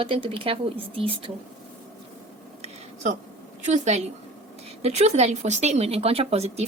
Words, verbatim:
important to be careful is these two. So, truth value. The truth value for statement and contrapositive